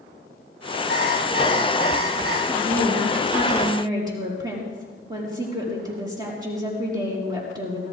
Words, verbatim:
Married to her prince, went secretly to the statues every day and wept over them.